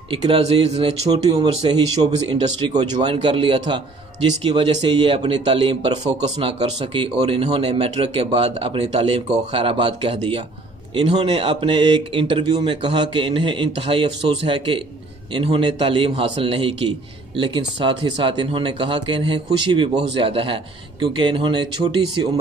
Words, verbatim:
इकरा अजीज ने छोटी उम्र से ही शोबिज़ इंडस्ट्री को ज्वाइन कर लिया था, जिसकी वजह से ये अपनी तालीम पर फोकस ना कर सकी और इन्होंने मैट्रिक के बाद अपनी तालीम को खैराबाद कह दिया। इन्होंने अपने एक इंटरव्यू में कहा कि इन्हें इंतहाई अफसोस है कि इन्होंने तालीम हासिल नहीं की, लेकिन साथ ही साथ इन्होंने कहा कि इन्हें खुशी भी बहुत ज़्यादा है क्योंकि इन्होंने छोटी सी उम्र